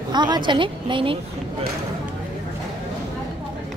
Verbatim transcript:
हाँ हाँ चलें, नहीं नहीं